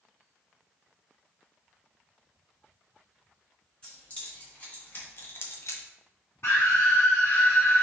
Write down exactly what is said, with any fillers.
(no speech)